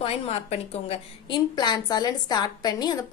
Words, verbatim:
Point mark பண்ணிக்கோங்க. In plants அதுல start பண்ணி அந்த